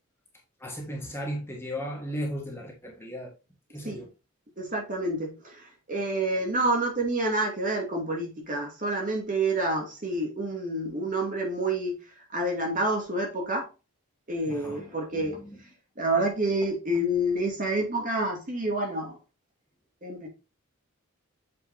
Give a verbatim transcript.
hace pensar y te lleva lejos de la realidad, qué sé yo. Sí, exactamente. Eh, no, no tenía nada que ver con política, solamente era, sí, un, un hombre muy adelantado a su época, eh, Ajá. porque la verdad que en esa época, sí, bueno, em-